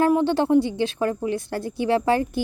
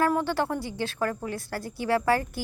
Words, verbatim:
তার মধ্যে তখন জিজ্ঞেস করে পুলিশরা যে কী ব্যাপার, কী